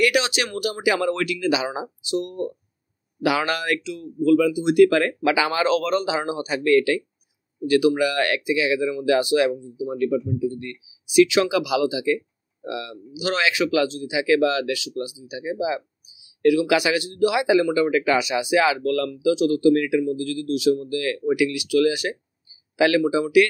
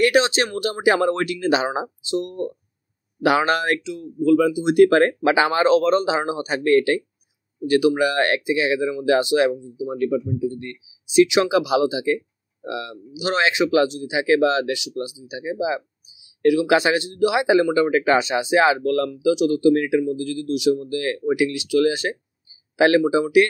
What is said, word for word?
এটা হচ্ছে মোটামুটি আমার ওয়েটিং নিয়ে ধারণা। সো ধারণা একটু ভুলভ্রান্তি হইতেই পারে, বাট আমার ওভারঅল ধারণা থাকবে এটাই যে তোমরা এক থেকে এক হাজারের মধ্যে আসো এবং তোমার ডিপার্টমেন্টে যদি সিট সংখ্যা ভালো থাকে, ধরো একশো প্লাস যদি থাকে বা দেড়শো প্লাস যদি থাকে বা এরকম কাছাকাছি যদি হয়, তাহলে মোটামুটি একটা আশা আছে। আর বললাম তো চতুর্থ মিনিটের মধ্যে যদি দুইশোর মধ্যে ওয়েটিং লিস্ট চলে আসে, তাহলে মোটামুটি